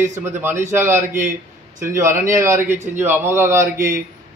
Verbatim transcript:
శ్రీమతి మనీషా గారికి, చిరంజీవి అనన్య గారికి, చిరంజీవి అమోఘ గారికి,